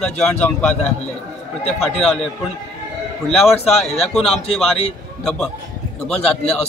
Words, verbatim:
Joint जावपाक जाय आसले पूण ते फाटी रावले। पूण फुडल्या वर्सा हेज्याकून आमची वारी डबल डबल जातले।